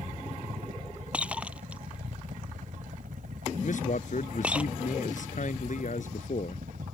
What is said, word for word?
Miss Watford received me as kindly as before.